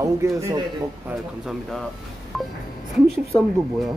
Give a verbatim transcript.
아홉 개에서 어, 아, 감사합니다. 삼십삼 도 뭐야?